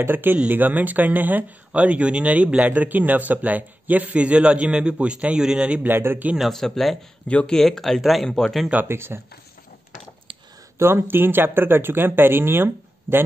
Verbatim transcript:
Bladder के ligaments करने हैं और यूरिनरी ब्लैडर की नर्व सप्लाई। ये फिजियोलॉजी में भी पूछते हैं, यूरिनरी ब्लैडर की नर्व सप्लाई, जो कि एक अल्ट्रा इंपॉर्टेंट टॉपिक्स है। तो हम तीन चैप्टर कर चुके हैं, पेरिनियम, देन